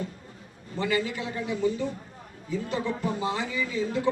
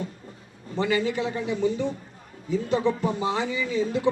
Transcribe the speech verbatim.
మొన్న ఎన్నికల కంటే ముందు ఇంత గొప్ప మహనీయుని ఎందుకు